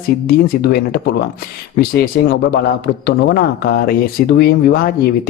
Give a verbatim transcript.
සිද්ධීන් සිදු වෙන්නට පුළුවන්. විශේෂයෙන් ඔබ බලාපොරොත්තු නොවන ආකාරයේ සිදුවීම් විවාහ ජීවිතය